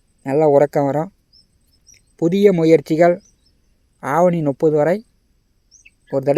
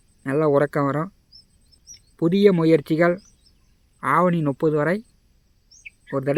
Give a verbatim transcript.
நல்லா உறக்கம் வரும். புதிய முயற்சிகள் ஆவணி முப்பது வரை ஒரு தடவை